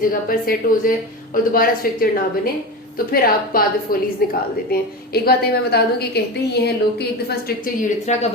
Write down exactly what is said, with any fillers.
जगह पर सेट हो जाए और दोबारा स्ट्रक्चर ना बने तो फिर आप बाद में फोलीज निकाल देते हैं। एक बात मैं बता दूं कि कहते ही हैं लोग कि एक दफा स्ट्रक्चर यूरेथ्रा का